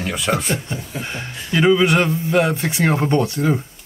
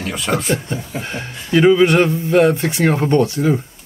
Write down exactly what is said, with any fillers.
yourself. You do a bit of uh, fixing up a boat, you do?